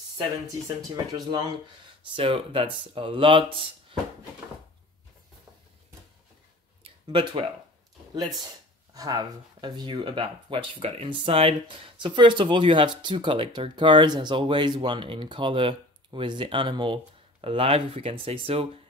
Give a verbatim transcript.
seventy centimeters long, so that's a lot. But well, let's have a view about what you've got inside. So first of all, you have two collector cards, as always, one in color with the animal alive, if we can say so,